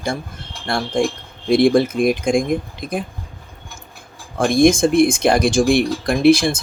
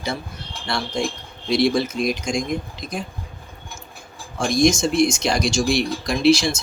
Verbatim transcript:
Item नाम का एक वेरिएबल क्रिएट करेंगे, ठीक है। और ये सभी इसके आगे जो भी कंडीशंस